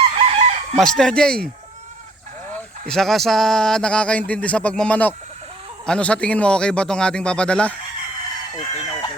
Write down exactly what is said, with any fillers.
Master J, isa ka sa nakakaintindi sa pagmamanok. Ano sa tingin mo, okay ba itong ating papadala? Okay na okay.